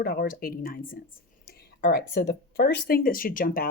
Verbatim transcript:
dollars and eighty-nine cents. All right, so the first thing that should jump out